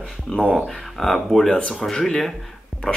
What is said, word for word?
но более от сухожилия